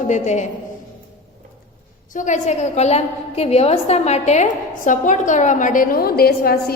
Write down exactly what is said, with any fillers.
देते हैं। શું કહે છે કે કલામ કે વ્યવસ્થા માટે સપોર્ટ કરવા માટેનું દેશવાસી